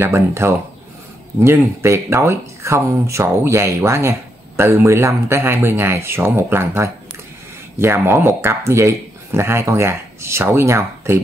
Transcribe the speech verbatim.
là bình thường, nhưng tuyệt đối không sổ dày quá nha. Từ mười lăm tới hai mươi ngày sổ một lần thôi. Và mỗi một cặp như vậy là hai con gà sổ với nhau thì